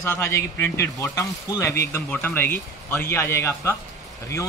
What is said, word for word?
साथ आ जाएगी printed bottom, full heavy एकदम बॉटम रहेगी और ये आ जाएगा आपका रियोन